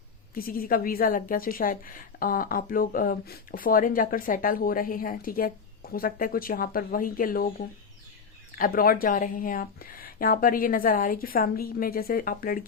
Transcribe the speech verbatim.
किसी किसी का वीजा लग गया, तो शायद आ, आप लोग फॉरेन जाकर सेटल हो रहे हैं, ठीक है। हो सकता है कुछ यहाँ पर वहीं के लोग हों, अब्रॉड जा रहे हैं आप। यहाँ पर ये नज़र आ रही है कि फैमिली में जैसे आप लड़की